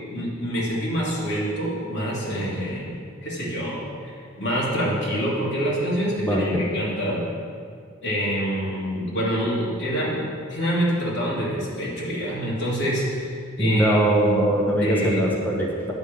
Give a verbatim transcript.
m- me sentí más suelto, más, eh, qué sé yo, más tranquilo, porque las canciones que tenía Vale. que cantar, em, bueno, no, eran, generalmente trataban de despecho ya. Entonces, eh, No, no me digas que andabas con Alexa.